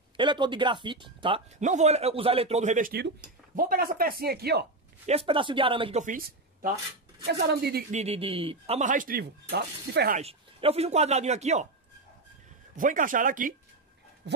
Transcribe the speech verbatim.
Eletrodo de grafite, tá? Não vou usar eletrodo revestido. Vou pegar essa pecinha aqui, ó. Esse pedacinho de arame aqui que eu fiz, tá? Esse arame de, de, de, de amarrar estrivo, tá? De ferragem. Eu fiz um quadradinho aqui, ó. Vou encaixar aqui.